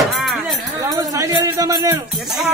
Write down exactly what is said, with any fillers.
సాయి మరి నేను